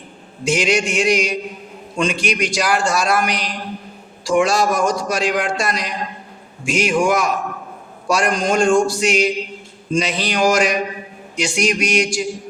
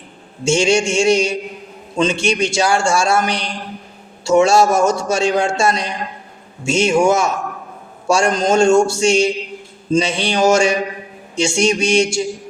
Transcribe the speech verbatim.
धीरे धीरे उनकी विचारधारा में थोड़ा बहुत परिवर्तन भी हुआ, पर मूल रूप से नहीं। और इसी बीच